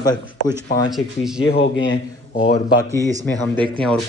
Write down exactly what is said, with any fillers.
बस कुछ पाँच एक पीस ये हो गए हैं और बाकी इसमें हम देखते हैं और